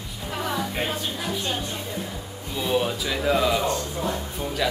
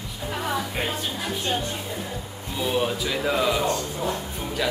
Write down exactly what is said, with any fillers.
我觉得逢甲